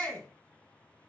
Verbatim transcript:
(no speech)